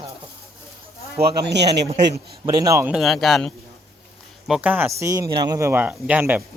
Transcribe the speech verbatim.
ผัวกับเมียนี่บ่ได้บ่ได้นอกเนื้อกันบ่กล้าซีมพี่น้องก็แปลว่าย่านแบบ